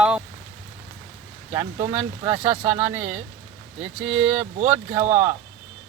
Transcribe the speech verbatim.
cantonment प्रशासनाने याची बोध घ्यावा